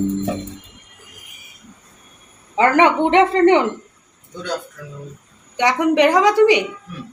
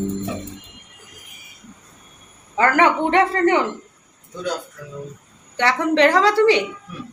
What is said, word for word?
Arnab, good afternoon. Good afternoon. তো এখন বের হবা তুমি?